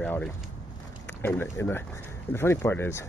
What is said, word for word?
reality. And the, and the, and the funny part is,